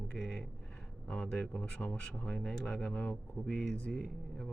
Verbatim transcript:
আমাদের কোনো সমস্যা হয় নাই, লাগানো খুবই ইজি এবং